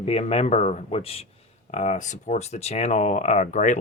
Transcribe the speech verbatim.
be a member, which uh, supports the channel uh, greatly.